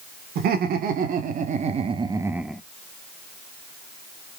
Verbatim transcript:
(no speech)